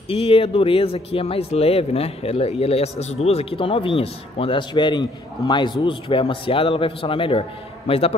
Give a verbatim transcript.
E a dureza aqui é mais leve, né? Ela, e ela, essas duas aqui estão novinhas. Quando elas tiverem com mais uso, tiver amaciada, ela vai funcionar melhor. Mas dá pra